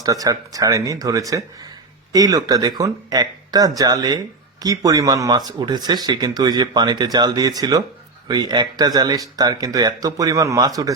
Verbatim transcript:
মাছটা ছাড়েনি, ধরেছে। এই লোকটা দেখুন একটা জালে কি পরিমাণ মাছ উঠেছে, সে কিন্তু ওই যে পানিতে জাল দিয়েছিল, ওই একটা জালে তার কিন্তু এত পরিমাণ মাছ উঠেছে।